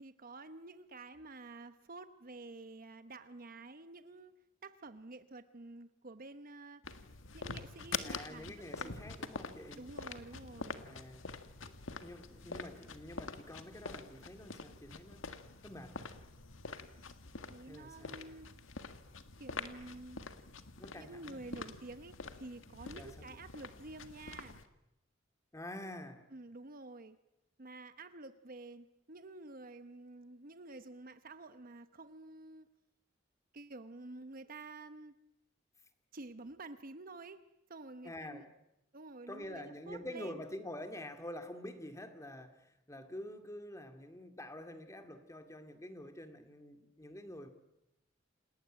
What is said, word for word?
Thì có những cái mà phốt về đạo nhái, những tác phẩm nghệ thuật của bên uh, những nghệ sĩ. À, những cái nghệ sĩ khác đúng không chị? Đúng rồi, đúng rồi. À, nhưng, nhưng mà nhưng mà chị coi mấy cái đó là chị thấy nó sao? Chị thấy nó nó mệt. Nó kiểu những người nổi tiếng ấy thì có những cái áp lực riêng nha. À. Ừ, đúng rồi. Mà áp lực về những người những người dùng mạng xã hội mà không kiểu người ta chỉ bấm bàn phím thôi ấy. Xong rồi người à, ta đúng rồi, có nghĩa là những những cái lên. Người mà chỉ ngồi ở nhà thôi là không biết gì hết là là cứ cứ làm những tạo ra thêm những cái áp lực cho cho những cái người trên mạng, những cái người